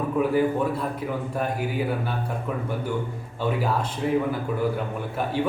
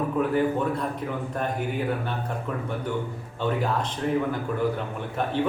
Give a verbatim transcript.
ನೋಡ್ಕೊಳ್ಳದೆ ಹೊರಗೆ ಹಾಕಿರುವಂಥ ಹಿರಿಯರನ್ನು ಕರ್ಕೊಂಡು ಬಂದು ಅವರಿಗೆ ಆಶ್ರಯವನ್ನು ಕೊಡೋದ್ರ ಮೂಲಕ ಇವ